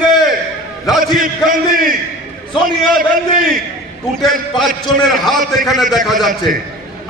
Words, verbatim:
Rajib Gandhi, Sonia Gandhi, total পাঁচ জনের হাত এখানে দেখা যাচ্ছে।